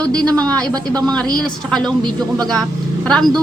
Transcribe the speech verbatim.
din ng mga iba't ibang mga reels tsaka long video, kumbaga random